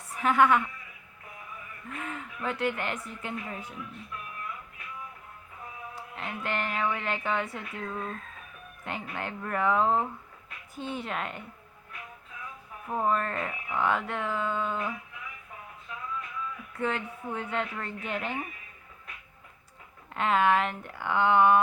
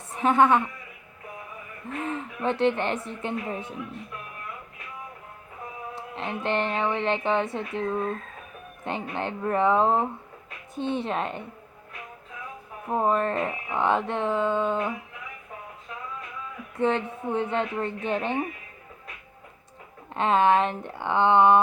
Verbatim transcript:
But with the S D conversion. And then I would like also to thank my bro T-Jai for all the good food that we're getting. And um